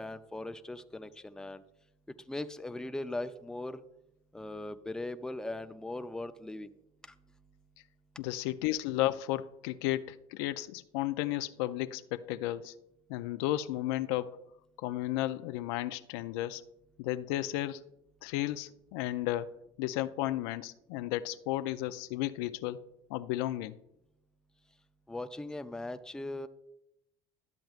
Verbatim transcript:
and foresters connection, and it makes everyday life more uh, bearable and more worth living. The city's love for cricket creates spontaneous public spectacles, and those moments of communal remind strangers that they share thrills and uh, disappointments, and that sport is a civic ritual of belonging. Watching a match uh,